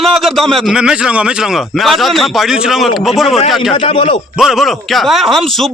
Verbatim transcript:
ना करता मैं मैं चलाऊंगा मैं चलाऊंगा मैं आजाद खान पार्टी चलाऊंगा। बोलो बोलो क्या क्या बोलो बोलो बोलो क्या हम